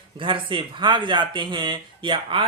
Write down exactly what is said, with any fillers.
घर से भाग जाते हैं या